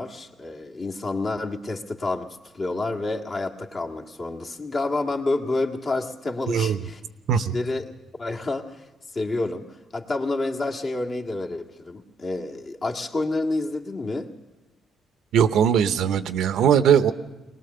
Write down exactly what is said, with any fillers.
Ee, insanlar bir teste tabi tutuluyorlar ve hayatta kalmak zorundasın. Galiba ben böyle, böyle bu tarz temalı işleri bayağı seviyorum. Hatta buna benzer şey örneği de verebilirim. Ee, Açlık Oyunları'nı izledin mi? Yok onu da izlemedim ya. Ama de